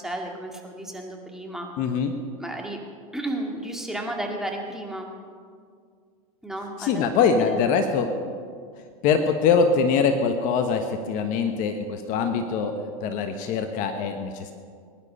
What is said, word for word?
come stavo dicendo prima, Mh-mh. magari riusciremo ad arrivare prima, no, Sì, ma poi de del all'obiettivo. resto per poter ottenere qualcosa effettivamente in questo ambito, ehm, per la ricerca è necess